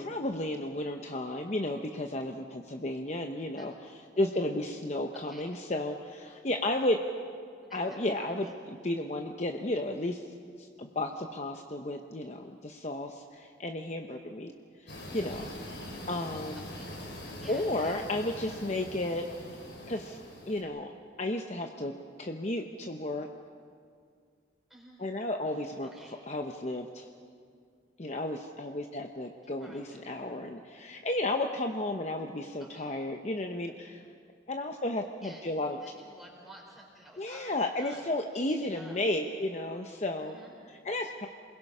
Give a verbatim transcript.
Probably in the winter time, you know, because I live in Pennsylvania and, you know, there's gonna be snow coming, so, yeah, I would I yeah, I would be the one to get it, you know, at least s a box of pasta with, you know, the sauce and the hamburger meat, you know, um, or I would just make it 'cause, you know, I used to have to commute to work Mhm. and I always worked f I always lived you know, I always I always had to go at least Right. an hour, and and, you know, I would come home and I would be so Okay. tired, you know what I mean? And I also had had to do a Yes, lot of and then ch you would want something that was Yeah, already and it's done. so easy to Yeah. make, you know, so Mhm. and that's prob